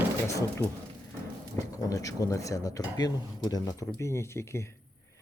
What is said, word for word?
красоту. Віконечко на це на турбіну. Буде на турбіні тільки.